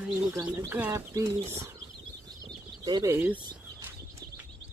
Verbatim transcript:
I am gonna grab these babies.